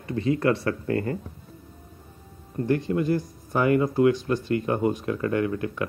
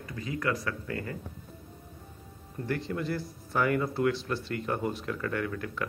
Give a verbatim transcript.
भी कर सकते हैं। देखिए मुझे sign of to x plus three का होल स्क्वायर का डेरिवेटिव करना